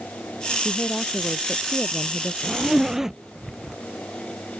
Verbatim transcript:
He heard afterwards that two of them had disappeared.